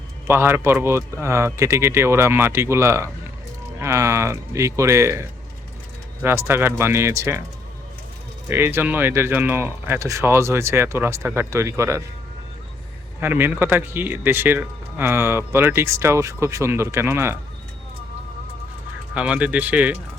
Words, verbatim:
পাহাড় পর্বত কেটে কেটে ওরা মাটিগুলা ই করে রাস্তাঘাট বানিয়েছে। এই জন্য এদের জন্য এত সহজ হয়েছে এত রাস্তাঘাট তৈরি করার। আর মেন কথা কি, দেশের পলিটিক্সটাও খুব সুন্দর। কেননা আমাদের দেশে